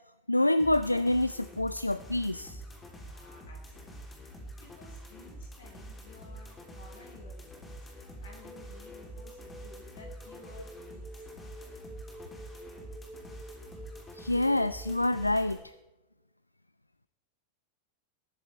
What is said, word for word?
Knowing what genuinely supports your peace. Because dreams can your honor your dreams and you reinforce it with your Yes, you are right.